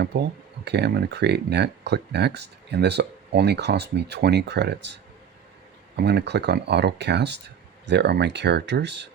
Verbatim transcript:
Simple. Okay, I'm going to create net, click next, and this only cost me twenty credits. I'm going to click on AutoCast. There are my characters.